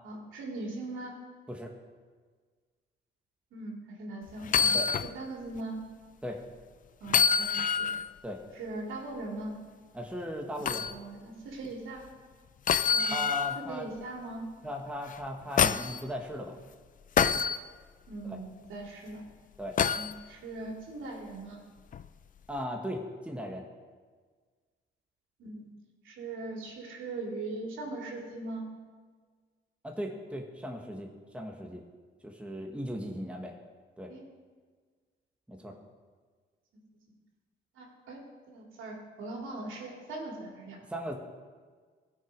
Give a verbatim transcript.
哦，是女性吗？不是。嗯，还是男性？对。是三个字吗？对。嗯，对。是大陆人吗？啊，是大陆人。四十以下？他他以下吗？他他他他已经不在世了吧？嗯，不在世了。对。是近代人吗？啊，对，近代人。嗯，是去世于上个世纪吗？啊，对对，上个世纪，上个世纪就是一九几几年呗。对，没错。那哎，sorry，我刚忘了是三个字还是两个？三个。